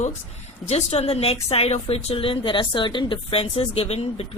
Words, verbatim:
Just on the next side of it, children, there are certain differences given between